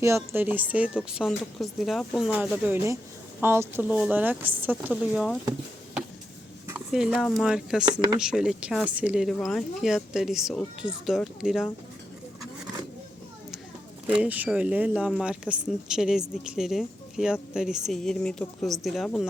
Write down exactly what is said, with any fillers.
Fiyatları ise doksan dokuz lira. Bunlar da böyle altılı olarak satılıyor. Bella markasının şöyle kaseleri var. Fiyatları ise otuz dört lira. Ve şöyle La markasının çerezlikleri. Fiyatları ise yirmi dokuz lira. Bunlar